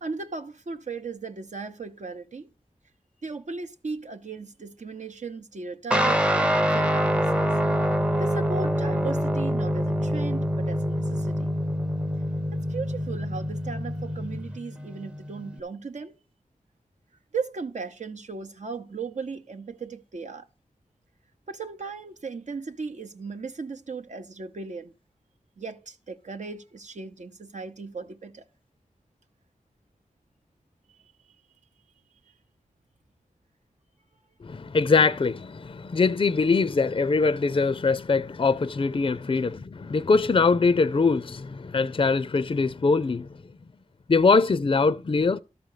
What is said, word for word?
Another powerful trait is their desire for equality. They openly speak against discrimination, stereotypes, or unfair practices. They support diversity not as a trend but as a necessity. It's beautiful how they stand up for communities even if they don't belong to them. This compassion shows how globally empathetic they are. But sometimes the intensity is m- misunderstood as rebellion. Yet their courage is changing society for the better. Exactly. Gen Z believes that everyone deserves respect, opportunity, and freedom. They question outdated rules and challenge prejudice boldly. Their voice is loud, clear,